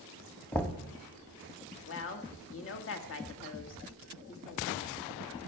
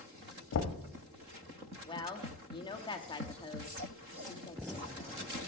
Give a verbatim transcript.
Well, you know best, I suppose.